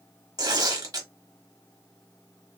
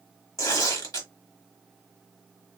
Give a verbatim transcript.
(no speech)